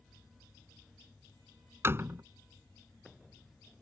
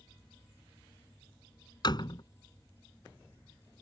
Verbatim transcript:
(no speech)